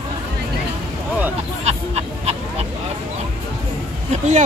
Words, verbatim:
Iya.